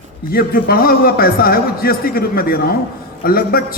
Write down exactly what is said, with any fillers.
ये जो बढ़ा हुआ पैसा है वो जीएसटी के रूप में दे रहा हूँ और लगभग